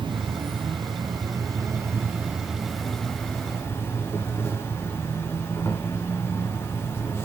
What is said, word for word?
(no speech)